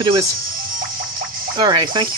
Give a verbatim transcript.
But it was... Alright, thank you